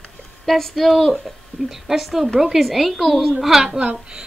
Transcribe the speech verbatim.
That still, that still broke his ankles. Hot,